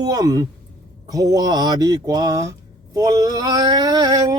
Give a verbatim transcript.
ท่วมเขาว่าดีกว่าฝนแรง